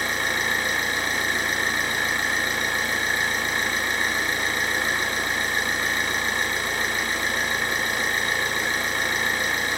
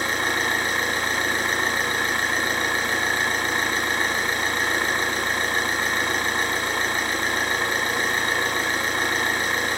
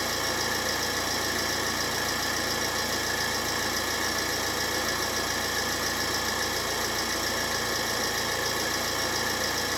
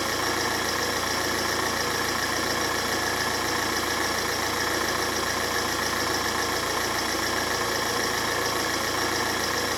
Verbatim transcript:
(no speech)